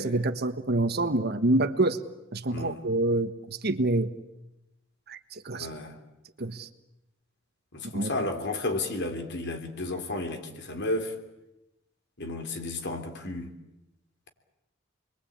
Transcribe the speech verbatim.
Ça fait quatre cinq ans qu'on est ensemble, on a même pas de gosse. Je comprends qu'on se quitte, mais c'est gosse, Ouais. c'est gosse. C'est comme Ouais. ça. Alors, grand frère aussi, il avait deux, il avait deux enfants, il a quitté sa meuf. Mais bon, c'est des histoires un peu plus,